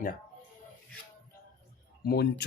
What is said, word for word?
Ya. Muncul